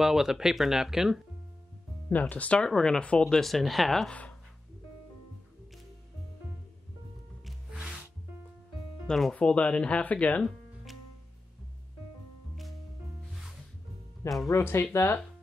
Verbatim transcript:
well with a paper napkin. Now to start, we're going to fold this in half. Then we'll fold that in half again. Now rotate that